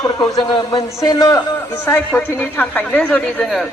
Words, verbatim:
फोरखौ जोङो मोनसेल' बिसायख'थिनि थाखायनो जुदि जोङो